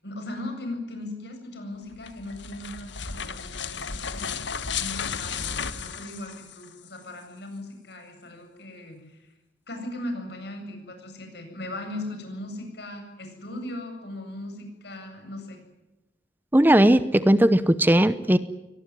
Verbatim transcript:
O sea, no, que, que ni siquiera escucha música, que no tiene una personalidad propia, no nada. O sea, yo soy igual que tú. O sea, para mí la música es algo que casi que me acompaña veinticuatro siete. Me baño, escucho música, estudio, pongo música, no sé. Una vez te cuento que escuché, eh,